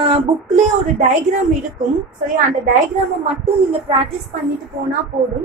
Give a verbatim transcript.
புக்லேயே ஒரு டயக்ராம் இருக்கும். ஸோ அந்த டயக்ராமை மட்டும் நீங்கள் ப்ராக்டிஸ் பண்ணிட்டு போனால் போதும்.